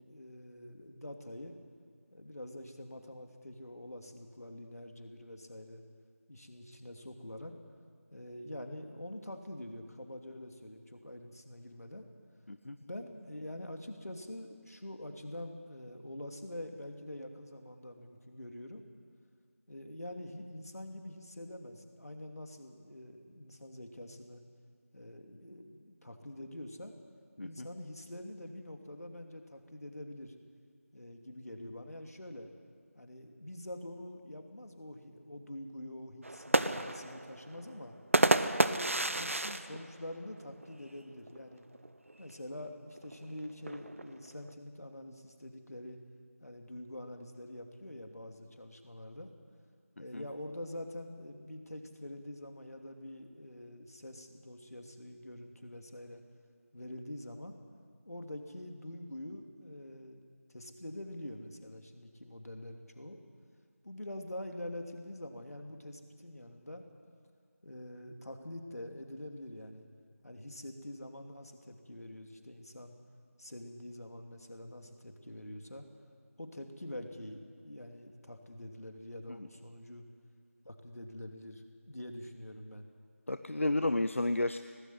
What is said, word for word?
datayı biraz da işte matematikteki o olasılıklar, lineer cebir vesaire işin içine sokularak yani onu taklit ediyor. Kabaca öyle söyleyeyim, çok ayrıntısına girmeden. Hı hı. Ben yani açıkçası şu açıdan olası ve belki de yakın zamanda mümkün görüyorum. Yani insan gibi hissedemez. Aynen nasıl insan zekasını taklit ediyorsa insanın hislerini de bir noktada bence taklit edebilir gibi geliyor bana. Yani şöyle, hani bizzat onu yapmaz, o o duyguyu, o hissi taşımaz ama sonuçlarını taklit edebilir. Yani mesela işte şimdi şey sentiment analiz dedikleri, yani duygu analizleri yapılıyor ya bazı çalışmalarda. E, ya orada zaten bir tekst verildiği zaman ya da bir e, ses dosyası, görüntü vesaire verildiği zaman oradaki duyguyu e, tespit edebiliyor mesela şimdiki modellerin çoğu. Bu biraz daha ilerletildiği zaman yani bu tespitin yanında e, taklit de edilebilir yani. Yani hissettiği zaman nasıl tepki veriyoruz? İşte insan sevindiği zaman mesela nasıl tepki veriyorsa o tepki belki yani taklit edilebilir ya da onun sonucu taklit edilebilir diye düşünüyorum ben. Taklit edilebilir ama insanın gerçek